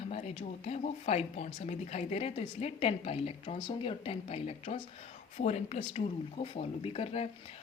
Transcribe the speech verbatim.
हमारे जो होते हैं वो फाइव बॉन्ड्स हमें दिखाई दे रहे हैं, तो इसलिए टेन पाई इलेक्ट्रॉन्स होंगे और ten pi electrons four N plus two rule को फॉलो भी कर रहा है।